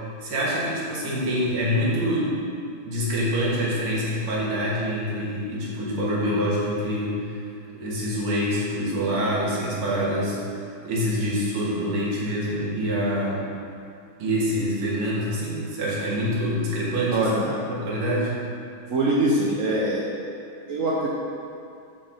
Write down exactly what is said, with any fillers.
Você acha que, tipo assim, tem, é muito discrepante a diferença de qualidade entre, e tipo, de valor biológico entre esses whey, tipo, isolado, assim, as paradas, esses de soro do leite mesmo, e, a, e esses veganos, assim? Você acha que é muito discrepante, Olha, assim, a qualidade? vou lhe dizer, é, eu acredito